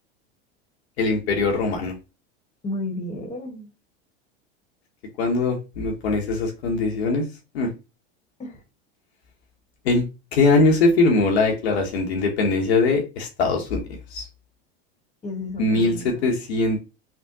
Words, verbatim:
El Imperio Romano. Muy bien. Que cuando me pones esas condiciones... mm. ¿En qué año se firmó la Declaración de Independencia de Estados Unidos? ¿Y es esa Mil pregunta? setecientos.